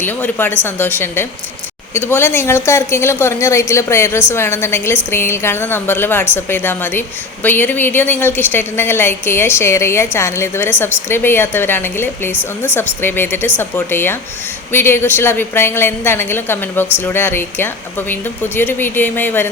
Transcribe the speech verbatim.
ഒരുപാട് സന്തോഷമുണ്ട്. ഇതുപോലെ നിങ്ങൾക്ക് ആർക്കെങ്കിലും കുറഞ്ഞ റേറ്റിൽ പ്രയർ ഡ്രസ്സ് വേണമെന്നുണ്ടെങ്കിൽ സ്ക്രീനിൽ കാണുന്ന നമ്പറിൽ വാട്സപ്പ് ചെയ്താൽ മതി. അപ്പോൾ ഈ ഒരു വീഡിയോ നിങ്ങൾക്ക് ഇഷ്ടമായിട്ടുണ്ടെങ്കിൽ ലൈക്ക് ചെയ്യുക, ഷെയർ ചെയ്യുക. ചാനൽ ഇതുവരെ സബ്സ്ക്രൈബ് ചെയ്യാത്തവരാണെങ്കിൽ പ്ലീസ് ഒന്ന് സബ്സ്ക്രൈബ് ചെയ്തിട്ട് സപ്പോർട്ട് ചെയ്യുക. വീഡിയോയെക്കുറിച്ചുള്ള അഭിപ്രായങ്ങൾ എന്താണെങ്കിലും കമൻറ്റ് ബോക്സിലൂടെ അറിയിക്കുക. അപ്പോൾ വീണ്ടും പുതിയൊരു വീഡിയോയുമായി വരുന്ന